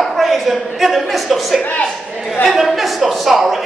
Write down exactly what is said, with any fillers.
Praise him in the midst of sickness, in the midst of sorrow.